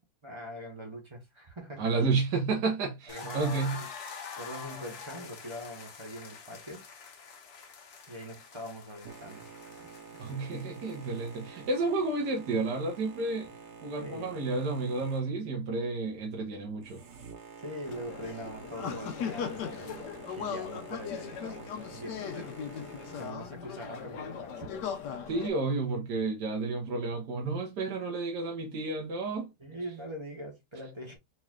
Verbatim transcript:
Ah, en las luchas. A las luchas. Ok. Ponemos un colchón, lo tirábamos ahí en el patio y ahí nos estábamos aventando. Ok, excelente. Es un juego muy divertido, la verdad, siempre jugar con Sí, familiares o amigos, algo así, siempre entretiene mucho. sí, luego terminamos todos regañados Oh, y well, ya I no bet podía you hacer could, on the stairs it would be a different Se nos sound. acusaba de revoltoso. You got that? Sí, obvio, porque ya sería un problema como, no, espera, no le digas a mi tía, no. Sí, no le digas, espérate.